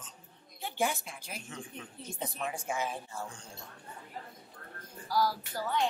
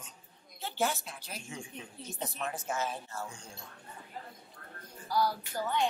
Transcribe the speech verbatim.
Good guess, Patrick. He's the smartest guy I know. Um, so I